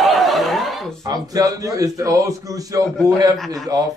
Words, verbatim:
I'm telling you, it's the old school show. Bull Heaven is off.